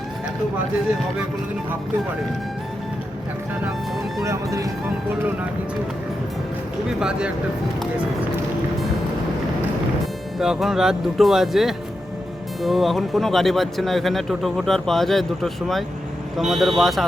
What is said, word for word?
এত বাজে যে হবে কোনোদিনও ভাবতেও পারিনি। একটা না ফোন করে আমাদের ইনফর্ম করলো না কিছু, খুবই বাজে একটা কেস। তো এখন রাত দুটো বাজে, তো এখন কোনো গাড়ি পাচ্ছে না এখানে, টোটো ফোটো আর পাওয়া যায় দুটোর সময়। তো আমাদের বাস